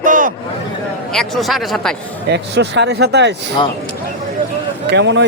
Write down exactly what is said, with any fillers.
একশো সাড়ে সাতাইশ একশো সাড়ে সাতাইশ কেমন